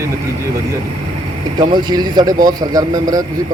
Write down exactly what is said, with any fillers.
ਨਤੀਜੇ ਵਧੀਆ ਨੇ। ਕਮਲਸ਼ੀਲ ਜੀ ਸਾਡੇ ਬਹੁਤ ਸਰਗਰਮ ਮੈਂਬਰ ਹੈ, ਤੁਸੀਂ